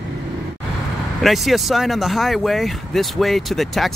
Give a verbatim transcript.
And I see a sign on the highway, this way to the taxi